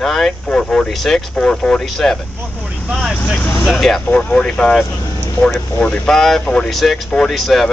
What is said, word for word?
nine, four forty-six, four forty-seven. four forty-five, six and seven. Yeah, four forty-five, forty, forty-five, forty-six, forty-seven.